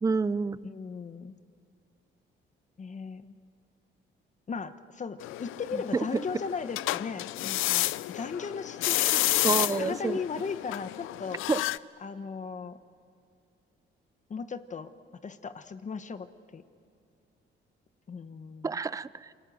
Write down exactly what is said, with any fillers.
うんうん。うーん。ねえ。まあ、そう、言ってみれば残業じゃないですかね。なんか、残業のしすぎってそう、そう。体に悪いからちょっと、あのもうちょっと私と遊びましょうって。うーん。